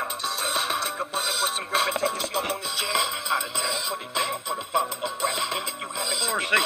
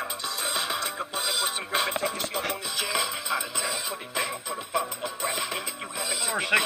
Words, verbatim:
Take a bullet with some grip and take a smoke on the jam. Out of town, put it down for the father of rap. And if you happen to